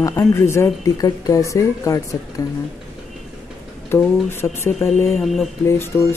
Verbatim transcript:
Unreserved ticket कैसे काट सकते हैं। तो सबसे पहले हम लोग प्ले स्टोर